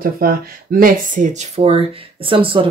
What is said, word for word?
of a message for some sort of